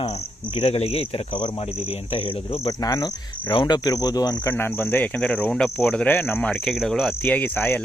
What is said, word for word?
ಗಿಡಗಳಿಗೆ ಈ ಥರ ಕವರ್ ಮಾಡಿದ್ದೀವಿ ಅಂತ ಹೇಳಿದ್ರು. ಬಟ್ ನಾನು ರೌಂಡ್ ಅಪ್ ಇರ್ಬೋದು ಅಂದ್ಕೊಂಡು ನಾನು ಬಂದೆ. ಯಾಕೆಂದರೆ ರೌಂಡ್ ಅಪ್ ಹೊಡೆದ್ರೆ ನಮ್ಮ ಅಡಿಕೆ ಗಿಡಗಳು ಅತಿಯಾಗಿ ಸಾಯಲ್ಲ.